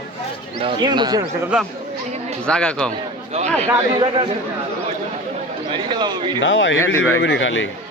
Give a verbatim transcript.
জায়গা কম খালি